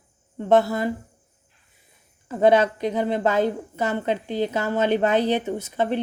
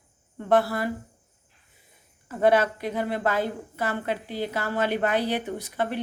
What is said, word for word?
बहन, अगर आपके घर में बाई काम करती है, काम वाली बाई है, तो उसका भी